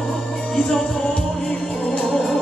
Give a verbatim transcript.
잊어버리고